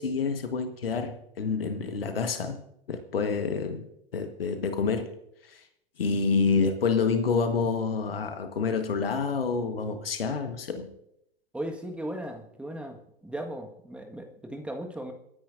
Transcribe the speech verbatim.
quieren se pueden quedar en, en- en la casa después de, de- de comer. Y después el domingo vamos a comer a otro lado, vamos a pasear, no sé. Oye, sí, qué buena, qué buena. Ya, pues, me, me, me tinca mucho.